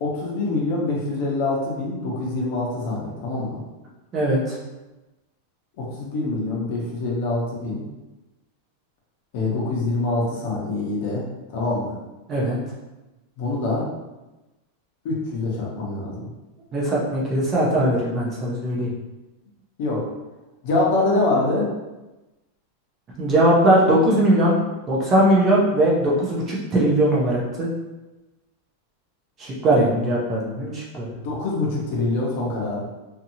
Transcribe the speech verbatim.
otuz bir milyon beş yüz elli altı bin dokuz yüz yirmi altı saniye, tamam mı? Evet. otuz bir milyon beş yüz elli altı bin dokuz yüz yirmi altı saniyeyi de, tamam mı? Evet. Bunu da üç yüze çarpmam lazım. Hesap makinesi hata verir, ben sana söyleyeyim. Yok. Cevaplarda ne vardı? Cevaplar dokuz milyon, doksan milyon ve dokuz buçuk trilyon olaraktı. Şıklar yani, cevaplar. Şıklar. dokuz buçuk trilyon son karar.